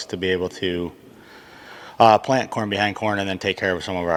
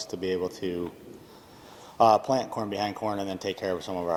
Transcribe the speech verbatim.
to be able to uh, plant corn behind corn and then take care of some of our